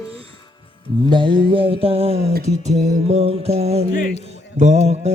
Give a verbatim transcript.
ในแววตาที่เธอมองกันบอก